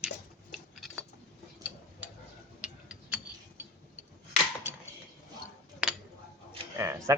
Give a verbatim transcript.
อ่าสัก